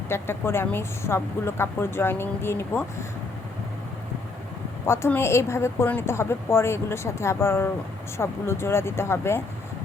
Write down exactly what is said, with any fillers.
একটা একটা করে আমি সবগুলো কাপড় জয়েনিং দিয়ে নিব। প্রথমে এইভাবে করে নিতে হবে, পরে এগুলোর সাথে আবার সবগুলো জোড়া দিতে হবে।